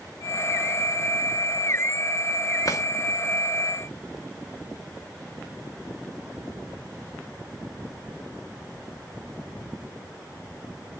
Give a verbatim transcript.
(no speech)